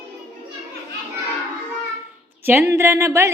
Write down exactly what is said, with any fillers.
ಚಂದ್ರನ ಬಳಿ